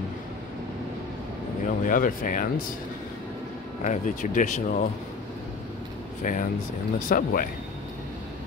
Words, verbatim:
The only other fans are the traditional fans in the subway.